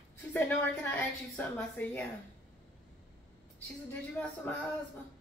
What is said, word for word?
She said, Nora, can I ask you something? I said, yeah. She said, did you wrestle my husband?